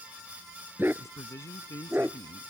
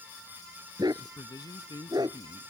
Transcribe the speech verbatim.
This provision theme technique